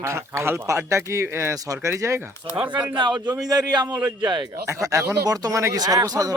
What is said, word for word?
খাল পাড়টা কি সরকারি জায়গা? সরকারি না, ও জমিদারি আমলের জায়গা। এখন বর্তমানে কি সর্বসাধারণ